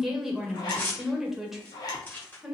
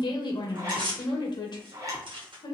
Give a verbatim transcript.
gaily ornamented in order to attract